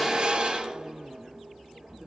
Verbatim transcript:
(no speech)